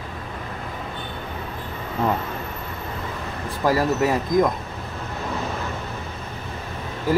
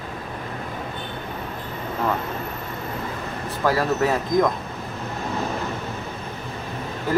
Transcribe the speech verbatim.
Ó, espalhando bem aqui, ó.